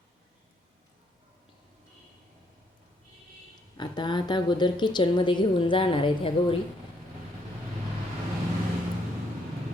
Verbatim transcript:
आता आता अगोदर किचनमध्ये घेऊन जाणार आहेत ह्या गौरी.